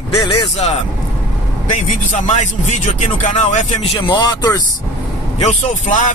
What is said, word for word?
Beleza? Bem-vindos a mais um vídeo aqui no canal F M G Motors. Eu sou o Flávio.